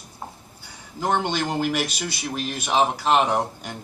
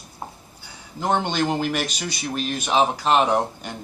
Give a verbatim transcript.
Normally when we make sushi we use avocado and